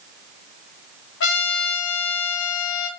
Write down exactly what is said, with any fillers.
(no speech)